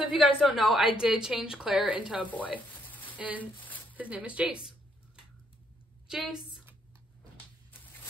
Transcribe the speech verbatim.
If you guys don't know, I did change Claire into a boy, and his name is Jace. Jace.